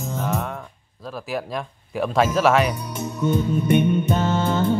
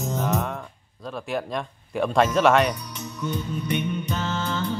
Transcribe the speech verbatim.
Đó, rất là tiện nhá, thì âm thanh rất là hay. Cuộc tình ta